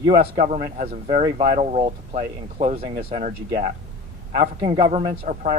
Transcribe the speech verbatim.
The U S government has a very vital role to play in closing this energy gap. African governments are prioritizing